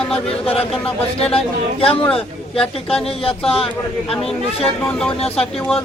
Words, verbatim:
वीज ग्राहकांना बसलेला आहे. त्यामुळं या ठिकाणी याचा आम्ही निषेध नोंदवण्यासाठी व